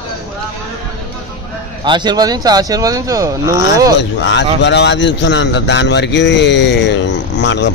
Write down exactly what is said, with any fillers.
ఆశీర్వదించు ఆశీర్వదించు నువ్వు ఆశీర్వాదిస్తున్నాను దాని వరకు మాట